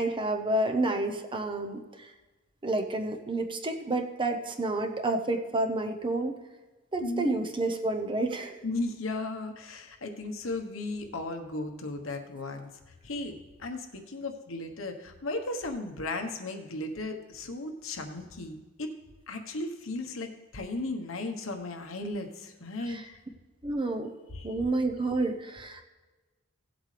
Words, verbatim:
I have a nice um like a lipstick, but that's not uh, fit for my tone. That's the useless one, right? Yeah, I think so. We all go through that once. Hey, and speaking of glitter, why do some brands make glitter so chunky? It actually feels like tiny knives on my eyelids, right? Oh, oh my god.